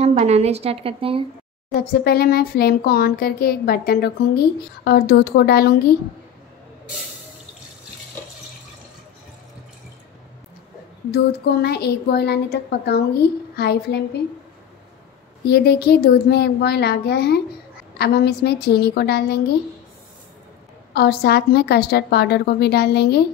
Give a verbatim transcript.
हम बनाना स्टार्ट करते हैं। सबसे पहले मैं फ्लेम को ऑन करके एक बर्तन रखूँगी और दूध को डालूँगी। दूध को मैं एक बॉयल आने तक पकाऊंगी हाई फ्लेम पे। ये देखिए दूध में एक बॉयल आ गया है। अब हम इसमें चीनी को डाल देंगे और साथ में कस्टर्ड पाउडर को भी डाल देंगे।